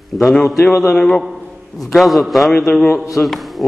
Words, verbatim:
Да не отива да не го вгаза там и да го